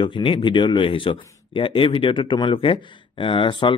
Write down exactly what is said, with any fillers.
খিনি ভিডিও লৈ আহিছো। এই ভিডিওটো তোমালোকে সল্ভ